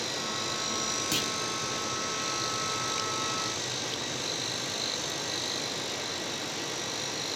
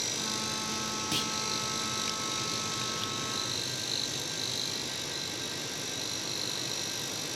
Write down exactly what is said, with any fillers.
(no speech)